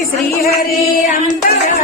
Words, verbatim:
శ్రీహరి అంతర